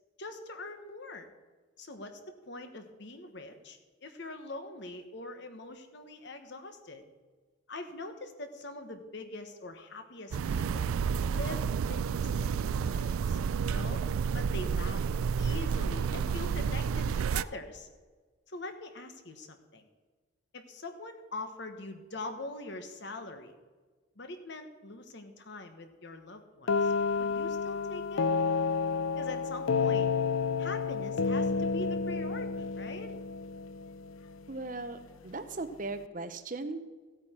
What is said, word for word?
just to earn more. So, what's the point of being rich if you're lonely or emotionally exhausted? I've noticed that some of the biggest or happiest people live in silence, you know, but they laugh easily and feel connected to others. So, let me ask you something. If someone offered you double your salary, but it meant losing time with your loved ones, would you still take it? Because at some point, happiness has to be the priority, right? Well, that's a fair question.